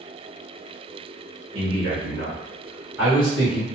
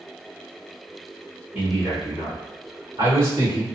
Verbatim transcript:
Indeed, I do not. I was thinking